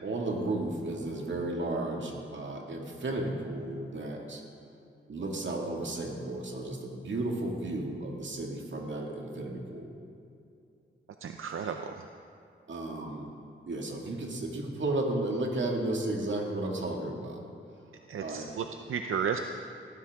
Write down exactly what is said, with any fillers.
On the roof is this very large uh, infinity pool that looks out over Singapore. So just a beautiful view of the city from that infinity pool. That's incredible. Um, yeah, so if you can if you can pull it up and look at it, you'll see exactly what I'm talking about. It's uh, looks futuristic.